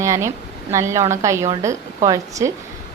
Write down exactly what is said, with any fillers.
ഞാൻ നല്ലോണം കൈ കൊണ്ട് കുഴച്ച്